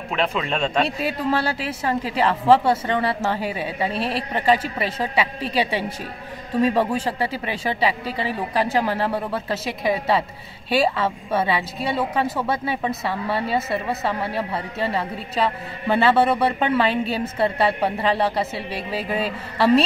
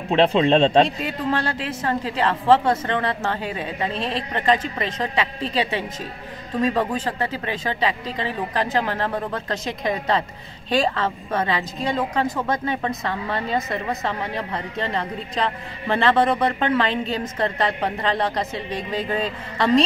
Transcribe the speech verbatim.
पुढे सोडल्या जातात. ते तुम्हाला तेच सांगते, ते अफवा पसरवण्यात माहेर आहेत आणि हे एक प्रकारची प्रेशर टॅक्टिक आहे त्यांची. तुम्ही बघू शकता ती प्रेशर टॅक्टिक आणि लोकांच्या मनाबरोबर कसे खेळतात. हे राजकीय लोकांसोबत नाही पण सामान्य सर्वसामान्य भारतीय नागरिकच्या मनाबरोबर पण माइंड गेम्स करतात. पंधरा लाख असेल वेगवेगळे. आम्ही